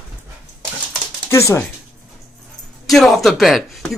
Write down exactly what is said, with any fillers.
This way. Get off the bed. You